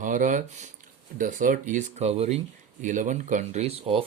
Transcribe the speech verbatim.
Sahara Desert is covering eleven countries of